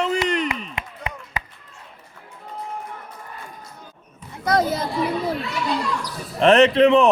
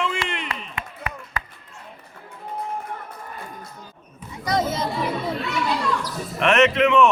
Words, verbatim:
oui. Allez Clément.